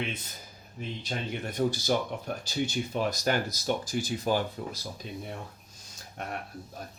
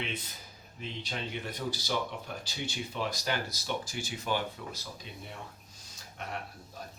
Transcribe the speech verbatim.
With the changing of the filter sock, I've put a two two five standard stock two two five filter sock in now. Uh, and I